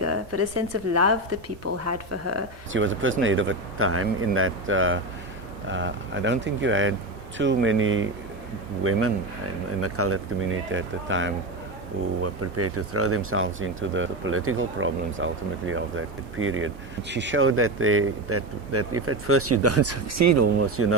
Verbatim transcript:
uh, but a sense of love that people had for her. She was a person ahead of her time in that uh, uh, I don't think you had too many women in, in the coloured community at the time who were prepared to throw themselves into the, the political problems ultimately of that period. She showed that they that that if at first you don't succeed almost, you know,